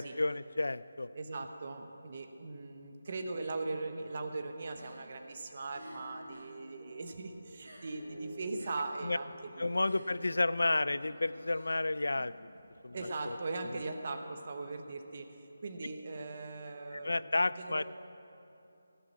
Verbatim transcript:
Sì, certo. esatto. Quindi, mhmm, credo che l'aureo l'autoironia sia una grandissima arma di di di di difesa e anche È un di modo per disarmare di per disarmare gli altri, tutto sommato. Esatto, e anche di attacco stavo per dirti. Quindi, Sì, è un ehm, attacco, ma genera